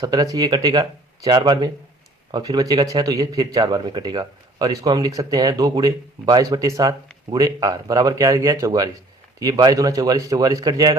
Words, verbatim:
सत्रह से ये कटेगा चार बार में और फिर बचेगा छः, तो ये फिर चार बार में कटेगा। और इसको हम लिख सकते हैं दो गुड़े बाईस बटे सात गुड़े आर बराबर क्या आ गया चौवालीस। तो ये बाईस दूना चौवालीस, चौवालीस कट जाएगा।